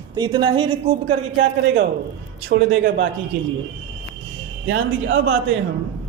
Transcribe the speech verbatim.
तो इतना ही रिकूप करके क्या करेगा वो, छोड़ देगा बाकी के लिए। ध्यान दीजिए, अब आते हैं हम